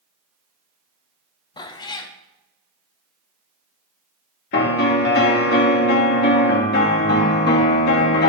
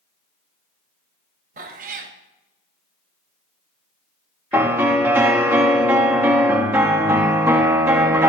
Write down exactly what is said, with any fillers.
(no speech)